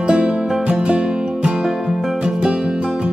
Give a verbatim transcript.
(no speech)